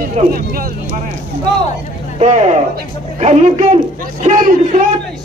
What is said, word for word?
Kamu kan jadi besar